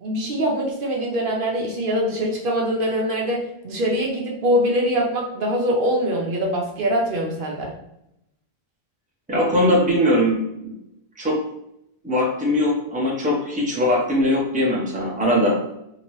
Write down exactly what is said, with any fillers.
Bir şey yapmak istemediğin dönemlerde, işte, ya da dışarı çıkamadığın dönemlerde dışarıya gidip bu hobileri yapmak daha zor olmuyor mu ya da baskı yaratmıyor mu sende? Ya o konuda bilmiyorum. Çok vaktim yok ama çok hiç vaktim de yok diyemem sana. Arada.